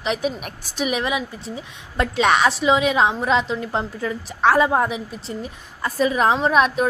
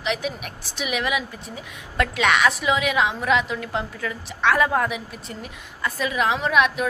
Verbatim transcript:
అయితే next level అనిపించింది. But లాస్ట్లోనే రాము రాథోడ్ని పంపించడం చాలా బాధ అనిపించింది. అసలు రాము రాథోడ్